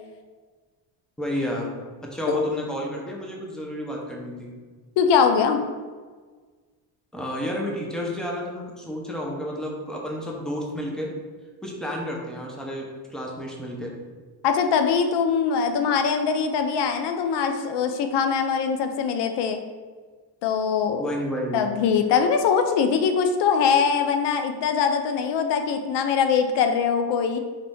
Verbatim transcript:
वही यार। अच्छा हुआ तुमने कॉल कर दिया, मुझे कुछ जरूरी बात करनी थी। क्यों, क्या हो गया? आ, यार अभी टीचर्स डे आ रहा है तो मैं कुछ सोच रहा हूँ कि मतलब अपन सब दोस्त मिलके कुछ प्लान करते हैं और सारे क्लासमेट्स मिलके। अच्छा, तभी तुम तुम्हारे अंदर ये तभी आया ना, तुम आज अ, शिखा मैम और इन सब से मिले थे तो वही वही। तभी तभी मैं सोच रही थी कि कुछ तो है, वरना इतना ज्यादा तो नहीं होता कि इतना मेरा वेट कर रहे हो कोई।